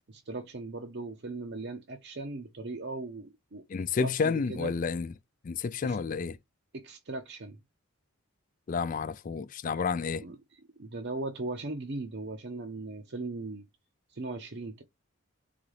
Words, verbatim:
ديستراكشن برضو فيلم مليان اكشن بطريقه و... و- وضخم انسبشن كده. ولا إن... انسبشن ولا ايه؟ اكستراكشن. لا ما اعرفوش، ده عبارة عن ايه؟ ده دوت هو عشان جديد، هو عشان من فيلم ألفين وعشرين